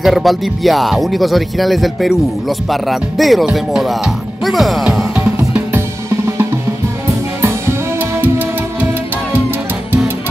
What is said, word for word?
Valdivia, únicos originales del Perú, los parranderos de moda. ¡Muy más!